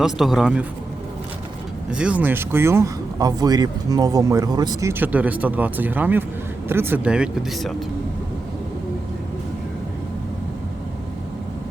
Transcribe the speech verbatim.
за сто грамів. Зі знижкою, а виріб Новомиргородський чотириста двадцять грамів, тридцять дев'ять п'ятдесят.